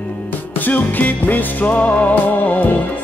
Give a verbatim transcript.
to keep me strong.